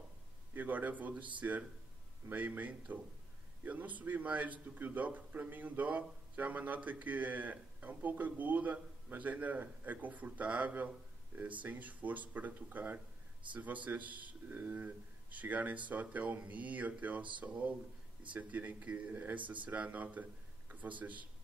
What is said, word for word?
e agora eu vou descer meio, meio em tom. Eu não subi mais do que o Dó, porque para mim o Dó já é uma nota que é um pouco aguda, mas ainda é confortável, sem esforço para tocar. Se vocês eh, chegarem só até ao Mi ou até ao Sol e sentirem que essa será a nota que vocês